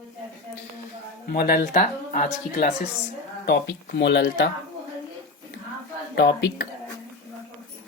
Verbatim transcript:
मोलालता। आज की classes topic मोलालता। Topic